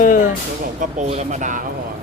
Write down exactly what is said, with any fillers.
แล้วผมก็ปูธรรมดาก็พอ